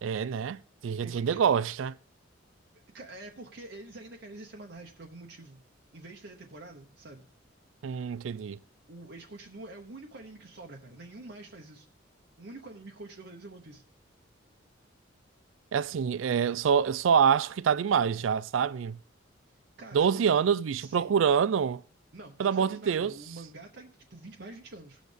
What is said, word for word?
É, né? Tem gente que ainda Porque, gosta. é porque eles ainda querem ser semanais, por algum motivo. Em vez de ter temporada, sabe? Hum, entendi. O, eles continuam, é o único anime que sobra, cara. Nenhum mais faz isso. O único anime que continua fazendo isso é One Piece. É assim, é, eu só, eu só acho que tá demais já, sabe? Cara, Doze anos, bicho, sim. procurando. Não, Pelo doze amor anos de nada. O Deus. mangá tá em, tipo, vinte, mais de vinte anos.